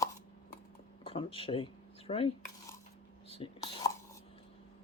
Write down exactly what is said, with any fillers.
can't see, three, six,